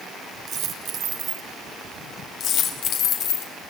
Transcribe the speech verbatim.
(no speech)